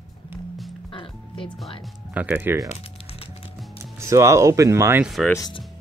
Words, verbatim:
I don't know. Fates Collide. Okay, here you go. So I'll open mine first.